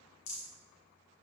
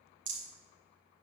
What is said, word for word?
(no speech)